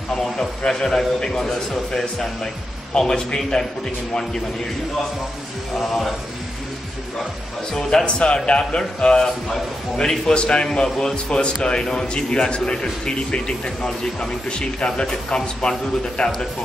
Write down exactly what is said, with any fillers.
amount of pressure I'm putting on the surface and like how much paint I'm putting in one given area. Uh, so that's uh, Dabbler. Uh, very first time, uh, world's first uh, you know G P U accelerated three D painting technology coming to Shield tablet. It comes bundled with the tablet for